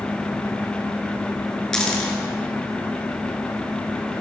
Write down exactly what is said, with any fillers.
(no speech)